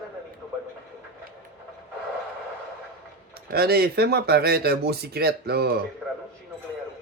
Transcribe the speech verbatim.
Allez, fais-moi paraître un beau secret, là.